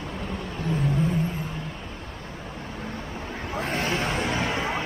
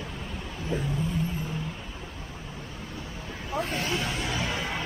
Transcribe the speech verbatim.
Okay.